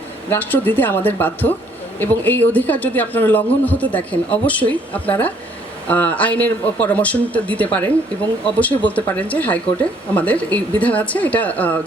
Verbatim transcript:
রাষ্ট্র দিতে আমাদের বাধ্য, এবং এই অধিকার যদি আপনারা লঙ্ঘন হতে দেখেন অবশ্যই আপনারা আইনের পরামর্শ দিতে পারেন এবং অবশ্যই বলতে পারেন যে হাইকোর্টে আমাদের এই বিধান আছে, এটা